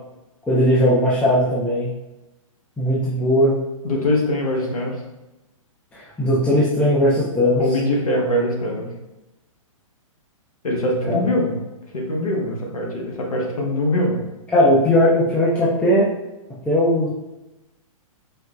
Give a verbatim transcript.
Quando ele joga o machado também. Muito boa. Doutor Estranho versus Thanos. Doutor Estranho versus Thanos. Homem de Ferro versus Thanos. Ele só sempre viu. Sempre viu essa parte. Essa parte todo mundo viu. Cara, o pior, o pior é que até, até o,